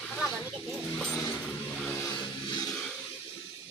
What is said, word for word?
Apa lagi